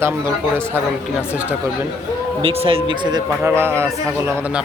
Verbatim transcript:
দাম দর করে ছাগল কেনার চেষ্টা করবেন। বিগ সাইজ বিগ সাইজের পাঠা বা ছাগল আমাদের